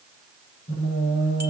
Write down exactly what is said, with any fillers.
(no speech)